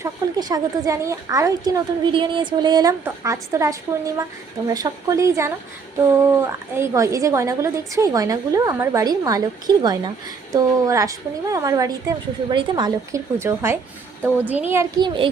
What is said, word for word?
সকলকে স্বাগত জানিয়ে আরও একটি নতুন ভিডিও নিয়ে চলে এলাম। তো আজ তো রাস পূর্ণিমা, তোমরা সকলেই জানো। তো এই এই যে গয়নাগুলো দেখছো, এই গয়নাগুলো আমার বাড়ির মা লক্ষ্মীর গয়না। তো রাস পূর্ণিমায় আমার বাড়িতে শ্বশুরবাড়িতে মা লক্ষ্মীর পুজো হয়। তো যিনি আর কি এই